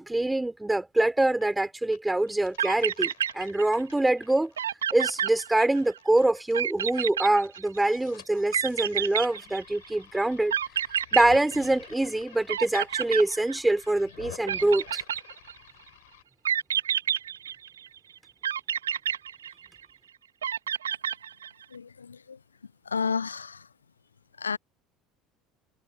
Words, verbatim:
clearing the clutter that actually clouds your clarity. And wrong to let go is discarding the core of you, who you are, the values, the lessons, and the love that you keep grounded. Balance isn't easy, but it is actually essential for the peace and growth. Uh,